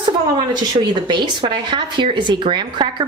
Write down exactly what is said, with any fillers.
First of all, I wanted to show you the base. What I have here is a graham cracker